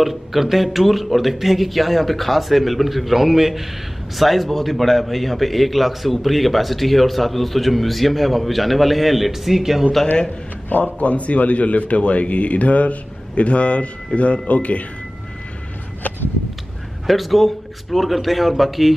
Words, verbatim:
और करते हैं टूर और देखते हैं कि क्या यहाँ पे खास है मेलबर्न क्रिकेट ग्राउंड में। साइज बहुत ही बड़ा है भाई, यहाँ पे एक लाख से ऊपर की कैपेसिटी है। और साथ में दोस्तों जो म्यूजियम है वहाँ पे जाने वाले हैं। लेट्स सी क्या होता है। और कौन सी वाली जो लिफ्ट है वो आएगी, इधर इधर इधर। ओके लेट्स गो एक्सप्लोर करते हैं और बाकी